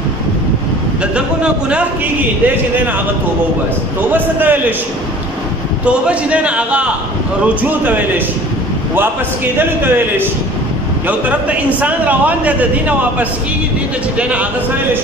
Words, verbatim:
د دغه ګناه کیږي دې چې دنه هغه توبه وباسي. توبه څه ته ویل شي؟ توبه چې دنه هغه رجوع ته ویل شي، واپس کېدل ته ویل شي. یو طرف ته انسان روان دی د دینه واپس کیږي، دې ته چې دنه هغه څه ویل شي